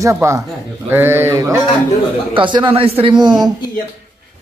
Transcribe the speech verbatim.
Siapa? Eh, kasihan anak istrimu. Iya.